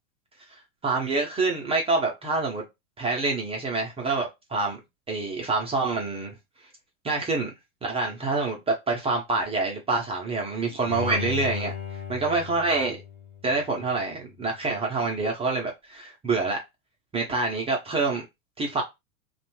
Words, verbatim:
ฟาร์มเยอะขึ้น ไม่ก็แบบถ้าสมมุติแพ้เลนอย่างเงี้ยใช่ไหมมันก็แบบฟาร์มไอ้ฟาร์มซ่อมมันง่ายขึ้นละกัน ถ้าสมมติแบบไปฟาร์มป่าใหญ่หรือป่าสามเหลี่ยมมันมีคนมาเวทเรื่อยๆอย่างเงี้ยมันก็ไม่ค่อยจะได้ผลเท่าไหร่นักแข่งเขาทำกันเยอะเขาก็เลยแบบเบื่อละเมตานี้ก็เพิ่มที่ฝัก